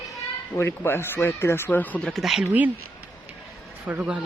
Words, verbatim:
اوريكم بقى شويه كده، شويه خضره كده حلوين. اتفرجوا عليهم.